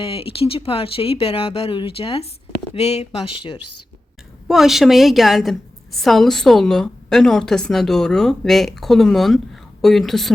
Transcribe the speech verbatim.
E, ikinci parçayı beraber öreceğiz ve başlıyoruz. Bu aşamaya geldim. Sağlı sollu ön ortasına doğru ve kolumun oyuntusunu